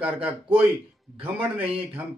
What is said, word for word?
प्रकार का कोई घमंड नहीं है कि हम